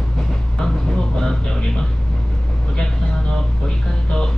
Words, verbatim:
を行っております。お客様のご理解と